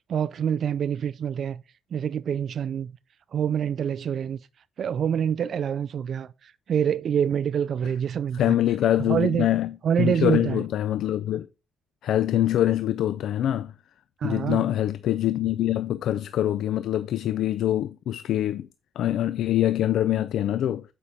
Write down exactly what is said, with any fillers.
Perks मिलते हैं, benefits मिलते हैं, जैसे कि pension, home rental insurance, home rental allowance हो गया, फिर ये मेडिकल कवरेज, ये सब मिलता है। फैमिली का जो हॉलीडे, जितना हॉलीडेज इंश्योरेंस मिलता है। होता है, मतलब हेल्थ इंश्योरेंस भी तो होता है ना। जितना हाँ हेल्थ पे जितने भी आप खर्च करोगे, मतलब किसी भी जो उसके एरिया के अंडर में आते हैं ना, जो